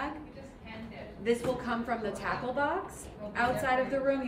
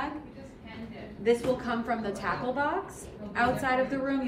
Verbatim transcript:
This will come from the tackle box outside of the room.